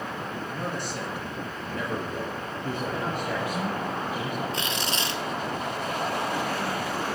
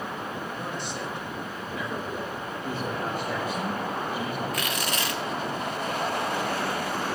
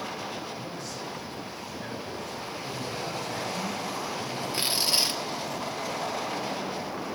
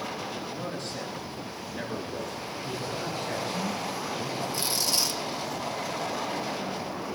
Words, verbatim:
Never.